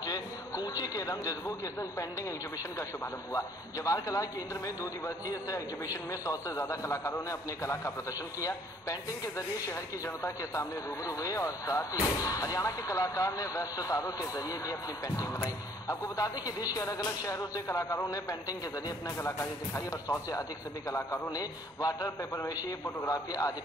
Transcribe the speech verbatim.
कोची के रंग जज्बों के संग पेंटिंग एग्जीबिशन का शुभारंभ हुआ। जवाहर कला केंद्र में दो दिवसीय इस एग्जीबिशन में सौ से ज्यादा कलाकारों ने अपने कला का प्रदर्शन किया। पेंटिंग के जरिए शहर की जनता के सामने रूबरू हुए और साथ ही हरियाणा के कलाकार ने वेस्ट तारों के जरिए भी अपनी पेंटिंग बनाई। आपको बता दें कि देश के अलग अलग शहरों से कलाकारों ने पेंटिंग के जरिए अपना कलाकारी दिखाई और सौ से अधिक सभी कलाकारों ने वाटर पेपरमेशी, फोटोग्राफी आदि